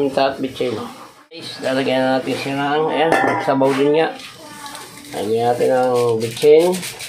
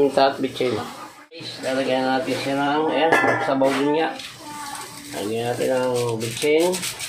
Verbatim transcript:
Yung tat bitchin. Lalagyan natin siya ng, ayan, sabaw din niya. Lagyan natin ng bitchin.